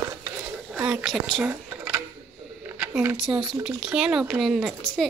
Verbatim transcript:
uh, kitchen. And so something can open and that's it.